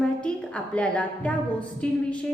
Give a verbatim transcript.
automatic आपल्याला त्या गोष्टींविषयी